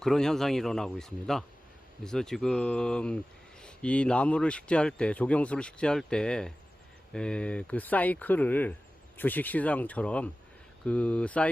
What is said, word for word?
그런 현상이 일어나고 있습니다. 그래서 지금 이 나무를 식재할 때, 조경수를 식재할 때 그 사이클을 주식시장처럼 그 사이클